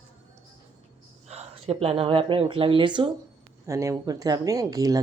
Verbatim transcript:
થેપલાના હવે આપણે ઉઠલાવી લઈશું અને ઉપરથી આપણે ઘી